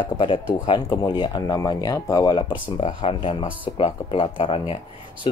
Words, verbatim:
kepada Tuhan, kemuliaan namanya, bawalah persembahan dan masuklah ke pelatarannya.